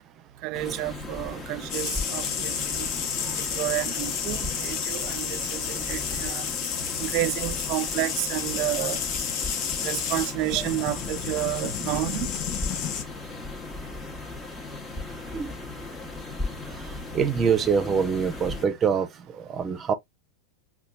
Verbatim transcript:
Courage of uh, courage of getting deployed into creative and represented uh, increasing complex and uh, responsibilization of the uh, noun. It gives a whole new perspective on how